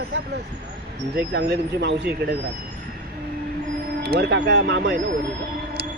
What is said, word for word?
म्हणजे एक चांगले तुमची मावशी इकडेच राहते. वर काका मामा आहे ना वर.